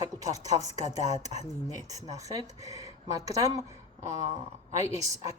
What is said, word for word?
საკუთარ თავს გადაატანინეთ, ნახეთ, მაგრამ აი ეს აქ